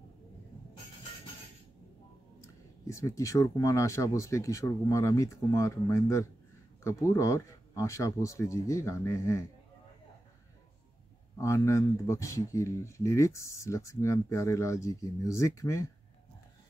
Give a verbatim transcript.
इसमें किशोर कुमार, आशा भोसले, किशोर कुमार, अमित कुमार, महेंद्र कपूर और आशा भोसले जी के गाने हैं। आनंद बख्शी की लिरिक्स, लक्ष्मीकांत प्यारेलाल जी की म्यूज़िक में